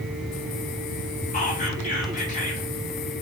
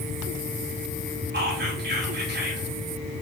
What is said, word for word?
Avundsjuka, Kevin.